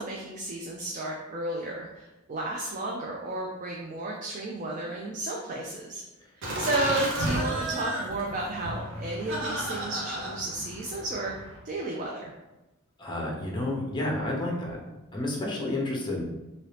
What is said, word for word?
making seasons start earlier, last longer, or bring more extreme weather in some places. So, do you want to talk more about how any of these things change the seasons or daily weather? Uh, you know, yeah, I'd like that. I'm especially interested